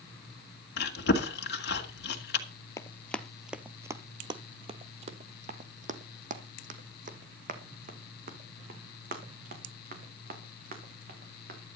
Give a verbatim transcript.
(no speech)